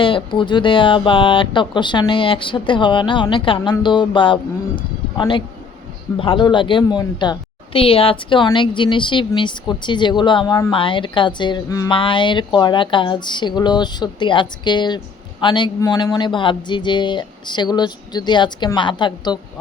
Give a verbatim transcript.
পুজো দেওয়া বা একটা অকেশনে একসাথে হওয়া না অনেক আনন্দ বা অনেক ভালো লাগে মনটা। তো আজকে অনেক জিনিসই মিস করছি যেগুলো আমার মায়ের কাজের মায়ের করা কাজ, সেগুলো সত্যি আজকে অনেক মনে মনে ভাবছি যে সেগুলো যদি আজকে মা থাকতো